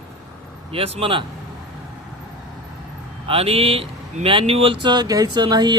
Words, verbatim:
Yes म्हणा. आणि मॅन्युअलचं घ्यायचं नाही